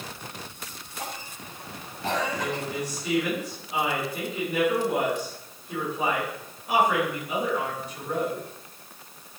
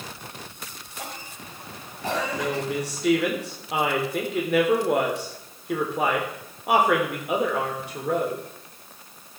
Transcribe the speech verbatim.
No, Miss Stevens, I think it never was, he replied, offering the other arm to Rose.